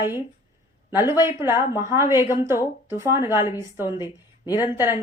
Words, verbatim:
నలువైపులా మహావేగంతో తుఫాను గాలి వీస్తోంది. నిరంతరంగా